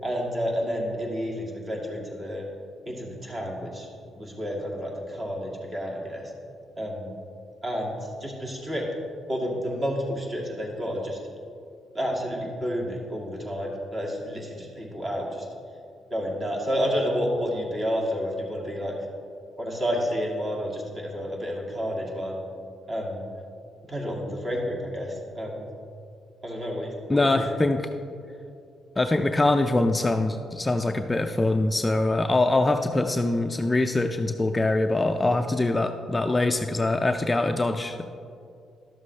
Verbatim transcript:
and uh, and then in the evenings we'd venture into the into the town, which was where kind of like the carnage began, I guess. Um, and just the strip, or the, the multiple strips that they've got, are just absolutely booming all the time. There's literally just people out just going nuts. So I don't know what, what you'd be after, if you want to be like on a sightseeing one or just a bit of a, a bit of a carnage one. Um, depending on the friend group, I guess. Um, I don't know what you think. No, I think I think the carnage one sounds sounds like a bit of fun. So uh, I'll I'll have to put some some research into Bulgaria, but I'll, I'll have to do that that later because I, I have to get out of Dodge